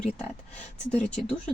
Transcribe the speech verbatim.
пріоритет. Це, до речі, дуже